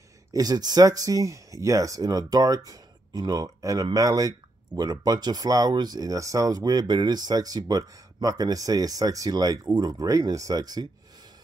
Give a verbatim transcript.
Is it sexy? Yes, in a dark, you know, animalic with a bunch of flowers. And that sounds weird, but it is sexy. But I'm not going to say it's sexy like Oud of Greatness sexy.